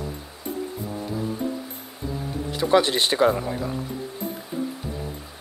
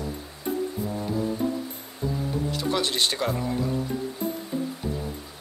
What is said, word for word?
一かじりしてからの方がいいかな。